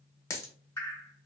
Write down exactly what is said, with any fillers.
(no speech)